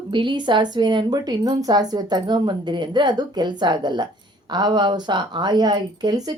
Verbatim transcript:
ಬಿಳಿ ಸಾಸಿವೆ ಅಂದ್ಬಿಟ್ಟು ಇನ್ನೊಂದು ಸಾಸಿವೆ ತಗೊಂಬಂದ್ರಿ ಅಂದರೆ ಅದು ಕೆಲಸ ಆಗಲ್ಲ. ಆ ಸಾ ಆಯಾ ಕೆಲಸಕ್ಕೆ